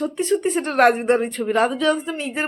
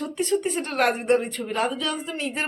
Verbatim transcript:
সত্যি সত্যি সেটা রাজুদার ওই ছবি। রাজুদা নিজের